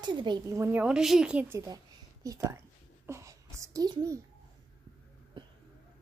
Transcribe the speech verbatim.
to the baby. When you're older, you can't do that. Be fine. Oh, excuse me.